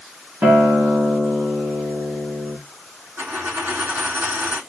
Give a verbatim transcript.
(no speech)